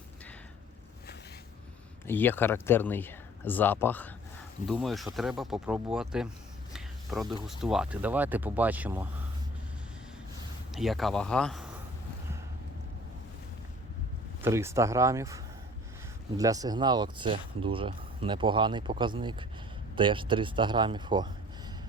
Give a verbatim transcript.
Є характерний запах. Думаю, що треба попробувати продегустувати. Давайте побачимо, яка вага. триста грамів. Для сигналок це дуже непоганий показник. Теж триста грамів. О,